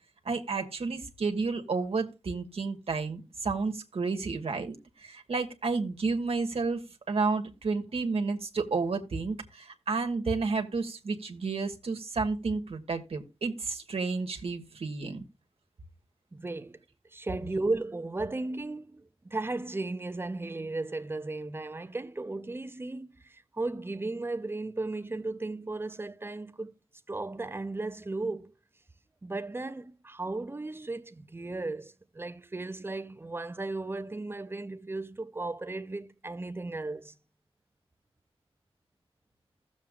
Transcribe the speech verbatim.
I actually schedule overthinking time. Sounds crazy, right? Like I give myself around twenty minutes to overthink and then I have to switch gears to something productive. It's strangely freeing. Wait, schedule overthinking? That's genius and hilarious at the same time. I can totally see how giving my brain permission to think for a set time could stop the endless loop. But then, how do you switch gears? Like, feels like once I overthink, my brain refuses to cooperate with anything else.